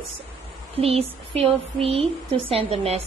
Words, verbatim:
Please feel free to send a message